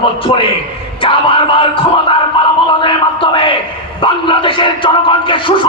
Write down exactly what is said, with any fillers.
বছরে যা বারবার ক্ষমতার পালাবদলের মাধ্যমে বাংলাদেশের জনগণকে